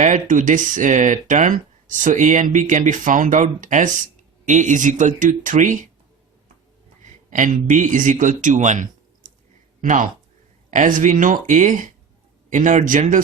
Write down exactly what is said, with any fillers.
add to this uh, term, so a and b can be found out as a is equal to three and b is equal to one. Now, as we know, a in our general